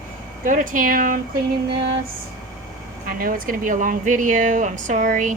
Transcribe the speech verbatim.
go to town cleaning this. I know it's going to be a long video. I'm sorry.